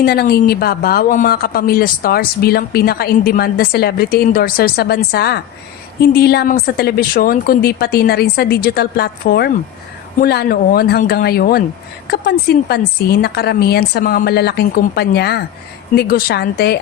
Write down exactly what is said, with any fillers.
na nangingibabaw ang mga kapamilya stars bilang pinaka-in-demand na celebrity endorser sa bansa. Hindi lamang sa telebisyon kundi pati na rin sa digital platform. Mula noon hanggang ngayon, kapansin-pansin na karamihan sa mga malalaking kumpanya, negosyante